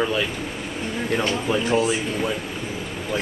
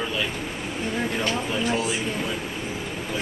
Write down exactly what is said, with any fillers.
like, you know, like totally like